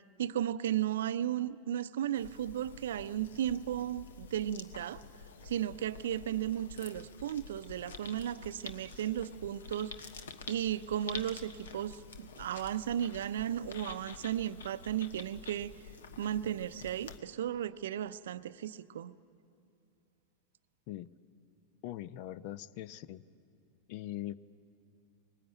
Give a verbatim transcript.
y como que no hay un, no es como en el fútbol que hay un tiempo delimitado, sino que aquí depende mucho de los puntos, de la forma en la que se meten los puntos y cómo los equipos avanzan y ganan o avanzan y empatan y tienen que mantenerse ahí. Eso requiere bastante físico. Sí. Uy, la verdad es que sí. Y